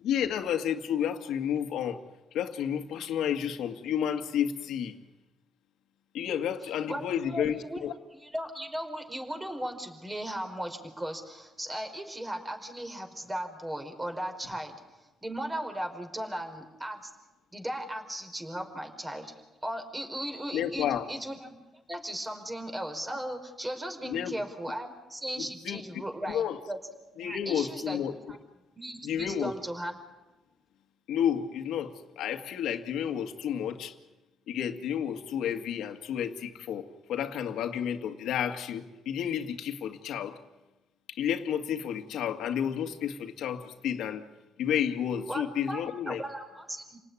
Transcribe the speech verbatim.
Yeah, that's what I said too. We have to remove um we have to remove personal issues from human safety. Yeah, we have to, and the But boy is a you very you wouldn't small. you know you know would- you wouldn't want to blame her much because uh, if she had actually helped that boy or that child, the mother would have returned and asked, "Did I ask you to help my child?" Or it it it, Never, it would have reverted to something else. So she was just being never. careful. I'm not saying she The, did the, ro- you right, know, but the there rain are was issues too that you much. have to use The rain wisdom was to handle. no, it's not. I feel like the rain was too much. You get the rain was too heavy and too hectic for for that kind of argument of did I ask you? You didn't leave the key for the child. You left nothing for the child, and there was no space for the child to stay than the way he was. Well, So there's nothing like well, I'm not saying